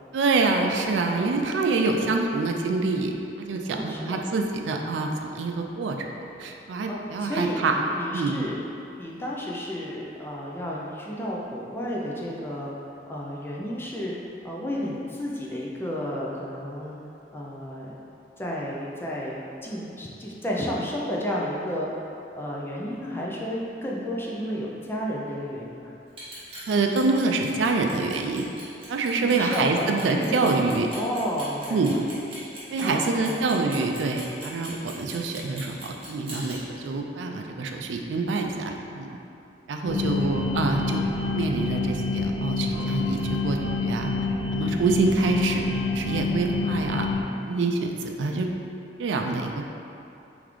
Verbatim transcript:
对呀，是啊，因为他也有相同的经历，他就讲述他自己的，啊，怎么一个过程，说还哦，不要所以害怕，嗯。你是你当时是，呃，要移居到国外的这个，呃，原因是，呃，为了你自己的一个可能，呃，在在进进在上升的这样的一个，呃，原因呢？还是说更多是因为有家人的一个原因呢？呃，更多的是家人的原因，当时是为了孩子的教育。哦，明白明嗯，白。为孩子的教育，对，当然我们就选择说好移民到美国就办了这个手续已经办下来，嗯。然后就啊，就面临着这些，哦，去想移居过去呀，怎么重新开始职业规划呀，重新选择，就这样的一个